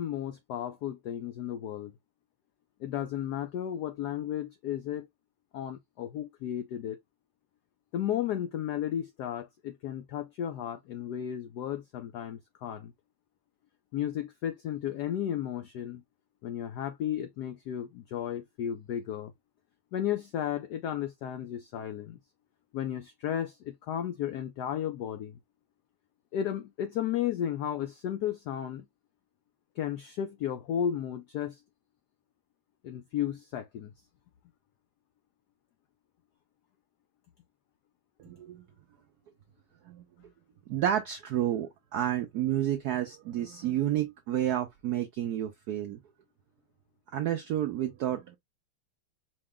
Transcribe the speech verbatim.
most powerful things in the world. It doesn't matter what language is it on or who created it. The moment the melody starts, it can touch your heart in ways words sometimes can't. Music fits into any emotion. When you're happy, it makes your joy feel bigger. When you're sad, it understands your silence. When you're stressed, it calms your entire body. It, am- it's amazing how a simple sound can shift your whole mood just in few seconds. That's true, and music has this unique way of making you feel understood without